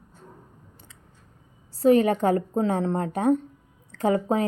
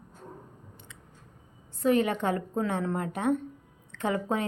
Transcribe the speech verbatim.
So ఇలా కలుపుకున్నాను అనమాట. కలుపుకొని